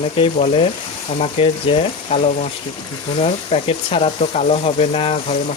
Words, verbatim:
অনেকেই বলে আমাকে যে কালো মশলার প্যাকেট ছাড়া তো কালো হবে না, ঘরের